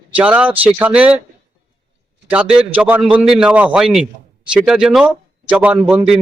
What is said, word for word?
যারা সেখানে যাদের জবানবন্দি নেওয়া হয়নি সেটা যেন জবানবন্দি